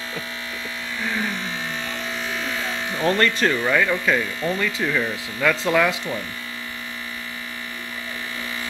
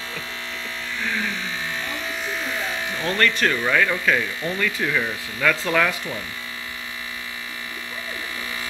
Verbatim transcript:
Only two, right? Okay, only two, Harrison. That's the last one.